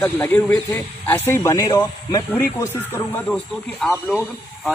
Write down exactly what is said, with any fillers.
तक लगे हुए थे, ऐसे ही बने रहो। मैं पूरी कोशिश करूंगा दोस्तों कि आप लोग